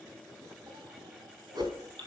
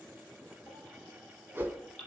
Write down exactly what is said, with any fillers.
(no speech)